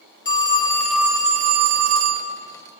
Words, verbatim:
(no speech)